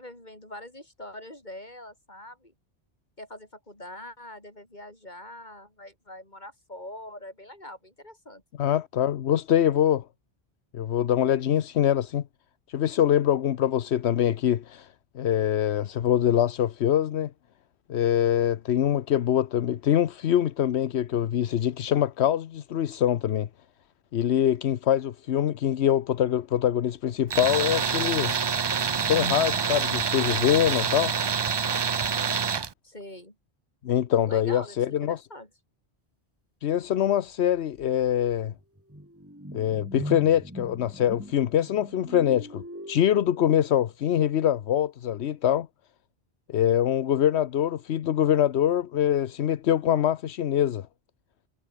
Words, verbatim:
vivendo várias histórias dela, sabe? Quer fazer faculdade, vai viajar, vai, vai morar fora. É bem legal, bem interessante. Ah, tá. Gostei, eu vou, eu vou dar uma olhadinha assim nela, assim. Deixa eu ver se eu lembro algum pra você também aqui. É, você falou The Last of Us, né? É, tem uma que é boa também. Tem um filme também que, que eu vi esse dia que chama Caos e Destruição também. Ele, quem faz o filme, quem que é o protago- protagonista principal é aquele Tom Hardy, sabe? Que fez o Venom e tal. Sei. Então, daí a Legal, deve ser série, nossa, interessante. pensa numa série é, é, bem frenética, na série, o filme, pensa num filme frenético. Tiro do começo ao fim, reviravoltas ali e tal. É um governador, o filho do governador é, se meteu com a máfia chinesa.